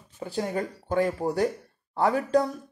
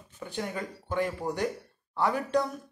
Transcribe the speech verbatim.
பிரச்சனைகள் குறைய போகுது. அவிட்டம்